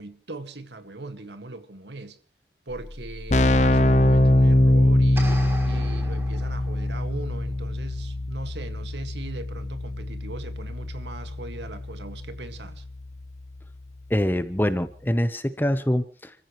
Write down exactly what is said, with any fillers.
muy tóxica, huevón, digámoslo como es, porque comete un error y, y lo empiezan a joder a uno, entonces no sé, no sé si de pronto competitivo se pone mucho más jodida la cosa. ¿Vos qué pensás? Eh, bueno, en este caso